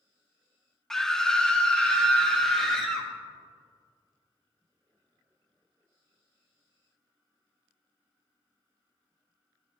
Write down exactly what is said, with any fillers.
(no speech)